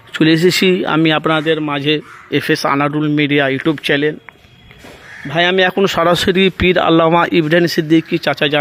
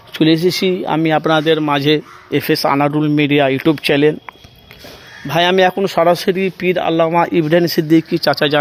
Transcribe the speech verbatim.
চলে এসেছি আমি আপনাদের মাঝে FS Anarul media YouTube channel. ভাই আমি এখন সরাসরি পীর আল্লামা ইব্রাহিম সিদ্দিকী চাচা